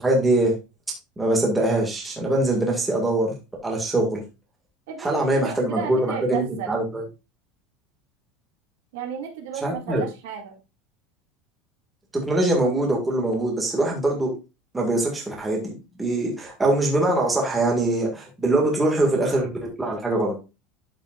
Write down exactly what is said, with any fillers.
الحاجات دي ما بصدقهاش، انا بنزل بنفسي ادور على الشغل. أنت الحالة العملية محتاجة كده مجهود كده ومحتاجة ان انت هيكسل. تتعبي شوية. يعني النت مش دلوقتي ما عارف. خلاش حاجة. التكنولوجيا موجودة وكله موجود، بس الواحد برضو ما بيثقش في الحاجات دي بي... او مش بمعنى اصح يعني، باللي هو بتروحي وفي الاخر بتطلع على حاجة غلط.